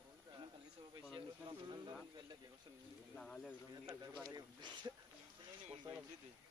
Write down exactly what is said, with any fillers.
Nah,